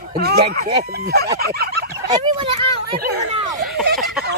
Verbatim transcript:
Everyone out! Everyone out!